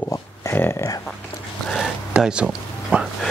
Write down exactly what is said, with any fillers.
えー、ダイソン